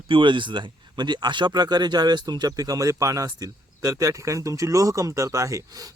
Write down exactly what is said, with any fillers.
पिवळं दिसत आहे. म्हणजे अशा प्रकारे ज्यावेळेस तुमच्या पिकामध्ये पानं असतील तर त्या ठिकाणी तुमची लोह कमतरता आहे